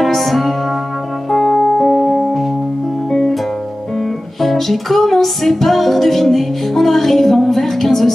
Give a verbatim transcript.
J'ai commencé par deviner en arrivant vers quinze